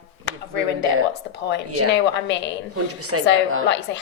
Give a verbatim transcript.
I've ruined, ruined it. it, what's the point? Yeah. Do you know what I mean? one hundred percent. So, like you say,